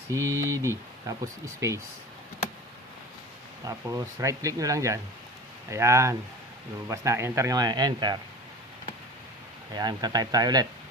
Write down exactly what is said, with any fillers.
C D, tapos space, tapos right click nyo lang dyan. Ayan, lumabas na. Enter nyo ngayon, enter. Ayan, tatype tayo ulit.